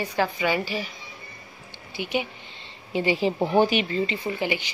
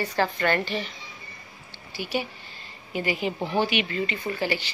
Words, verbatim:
इसका फ्रंट है। ठीक है, ये देखें बहुत ही ब्यूटीफुल कलेक्शन।